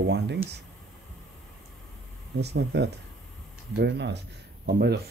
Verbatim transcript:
windings, just like that. Very nice. I made a